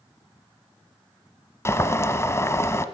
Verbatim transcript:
(no speech)